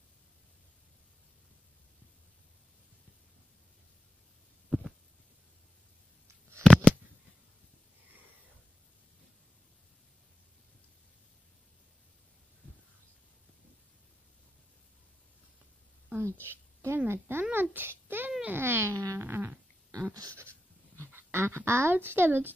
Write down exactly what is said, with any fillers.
Açtım, tam açtım. Açtım, açtım.